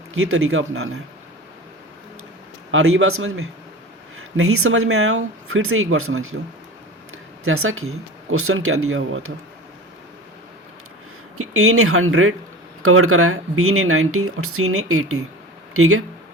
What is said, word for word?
ये तरीका अपनाना है। आ रही बात समझ में? नहीं समझ में आया हो फिर से एक बार समझ लो। जैसा कि क्वेश्चन क्या दिया हुआ था कि ए ने हंड्रेड कवर करा है, बी ने नाइन्टी और सी ने एटी, ठीक है।